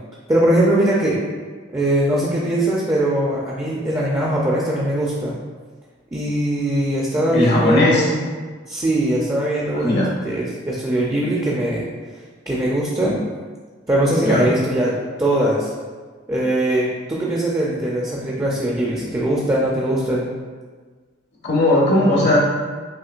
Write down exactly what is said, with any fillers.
Pero por ejemplo, mira que, eh, no sé qué piensas, pero a mí el animado japonés también me gusta. Y estaba El japonés. viendo, sí, estaba viendo Ah, uno de, mira. de Estudio Ghibli que me, que me gustan, pero no sé si las he visto Ya. ya todas. Eh, ¿tú qué piensas de, de esa película de Estudio Ghibli? ¿Si te gusta, no te gusta? ¿Cómo, cómo, o sea,